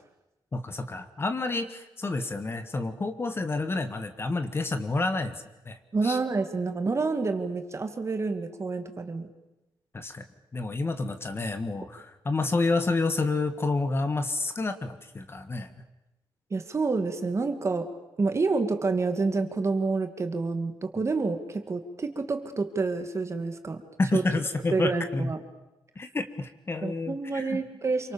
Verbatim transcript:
そっかそっか。あんまり、そうですよね。その高校生になるぐらいまでってあんまり電車乗らないですよね。乗らないですね。なんか乗らんでもめっちゃ遊べるんで、公園とかでも。確かに。でも今となっちゃね、もう、あんまそういう遊びをする子供があんま少なくなってきてるからね。いや、そうですね。なんか、まあ、イオンとかには全然子供おるけど、あのどこでも結構 TikTok 撮ってたりするじゃないですか。小中学生ぐらいの子が。いやほんまにびっくりした。